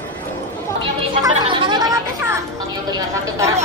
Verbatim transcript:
お見送り桜花の見見送りはさんぷんから